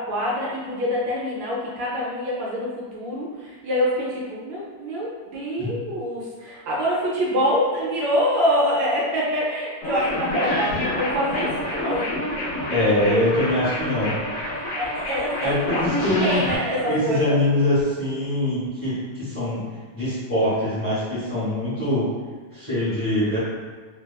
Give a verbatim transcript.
quadra e podia determinar o que cada um ia fazer no futuro. E aí eu fiquei tipo, meu, meu Deus, agora o futebol virou... eu acho que na verdade não fazer isso não. É, eu também acho que não. É por isso que esses animes assim, que, que são de esportes, mas que são muito cheios de